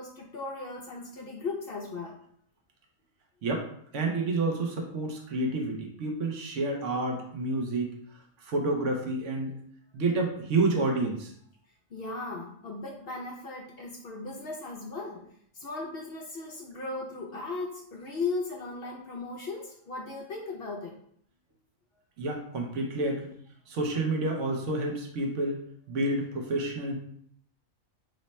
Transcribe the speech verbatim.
tutorials and study groups as well. Yep, and it is also supports creativity. People share art, music, photography, and get a huge audience. Yeah, a big benefit is for business as well. Small businesses grow through ads, reels, and online promotions. What do you think about it? Yeah, completely agree. Social media also helps people build professional